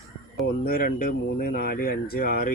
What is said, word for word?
ഒന്ന് രണ്ട് മൂന്ന് നാല് അഞ്ച് ആറ്